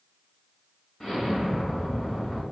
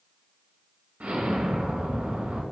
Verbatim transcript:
(no speech)